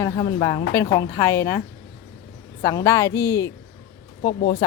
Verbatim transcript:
นะคะมันบางเป็นของไทยนะสั่งได้ที่พวกโบ